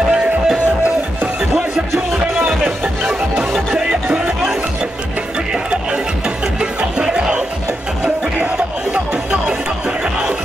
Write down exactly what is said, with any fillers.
What's your tune around it? Say it, turn around. We are on. Turn around. We are on.